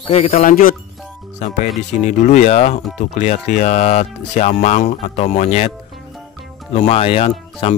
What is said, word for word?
Oke, kita lanjut. Sampai di sini dulu ya untuk lihat-lihat siamang atau monyet. Lumayan sambil